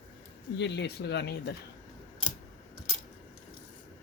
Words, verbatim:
ये लेस लगानी इधर।